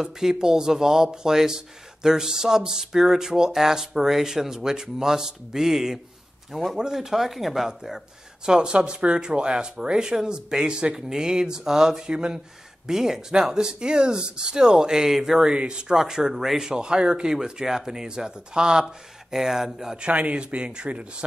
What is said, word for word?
of peoples of all place, their sub-spiritual aspirations which must be. And what, what are they talking about there? So sub-spiritual aspirations, basic needs of human beings. Now, this is still a very structured racial hierarchy with Japanese at the top and uh, Chinese being treated as